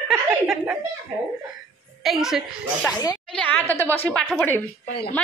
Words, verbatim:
ए से पहिले आटा त बसी पाठ पढेबी